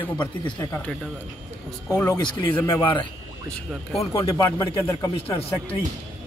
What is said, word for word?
को भर्ती किसने करा? कौन लोग इसके लिए जिम्मेवार है? कौन कौन डिपार्टमेंट के अंदर कमिश्नर, सेक्रेटरी